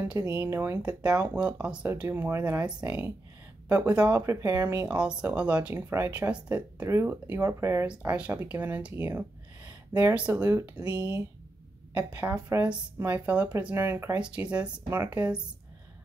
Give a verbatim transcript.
unto thee, knowing that thou wilt also do more than I say. But withal prepare me also a lodging, for I trust that through your prayers I shall be given unto you. There salute thee Epaphras, my fellow prisoner in Christ Jesus, Marcus,